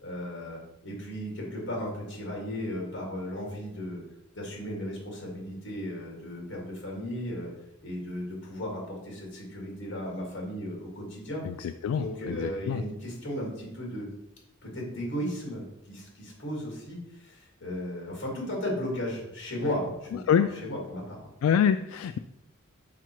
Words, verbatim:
heu et puis quelque part un peu tiraillé, heu, par, heu, l'envie de d'assumer mes responsabilités, heu, de père de famille, heu et de de pouvoir apporter cette sécurité-là à ma famille, heu, au quotidien. Exactement, Donc heu, il y a exactement. une question d'un petit peu de peut-être d'égoïsme qui se qui se pose aussi, heu, enfin tout un tas de blocages chez moi, hein, je veux dire, Oui. chez moi pour ma part, hein. Ouais, ouais.